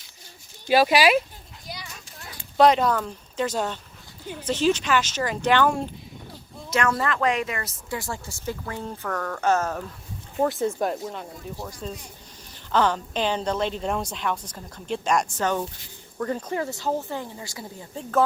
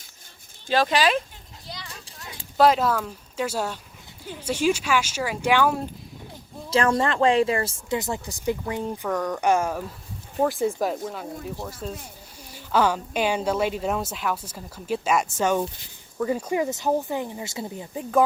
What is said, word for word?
You okay? Yeah. But um, there's a it's a huge pasture, and down down that way there's there's like this big ring for um, horses, but we're not going to do horses. Um, and the lady that owns the house is going to come get that. So we're going to clear this whole thing, and there's going to be a big garden.